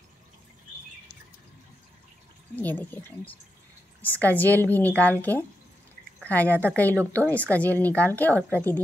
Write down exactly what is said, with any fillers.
ये देखिए फ्रेंड्स, इसका जेल भी निकाल के खाया जाता। कई लोग तो इसका जेल निकाल के और प्रतिदिन